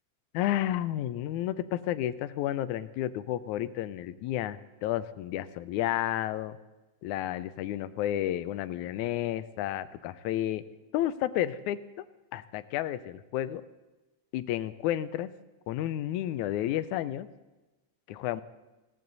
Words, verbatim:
Ay, ¿no, no te pasa que estás jugando tranquilo tu juego favorito en el día? Todo es un día soleado, la, el desayuno fue una milanesa, tu café, todo está perfecto hasta que abres el juego y te encuentras con un niño de diez años que juega.